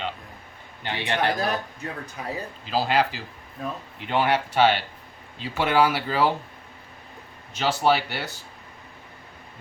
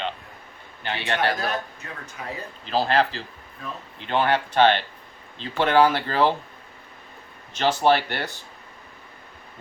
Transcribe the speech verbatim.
up. Now you, you got that, that little. Do you ever tie it? You don't have to. No. You don't have to tie it. You put it on the grill just like this.